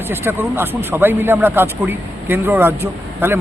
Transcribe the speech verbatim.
চেষ্টা করুন, আসুন সবাই মিলে আমরা কাজ করি, কেন্দ্র রাজ্য, তাহলে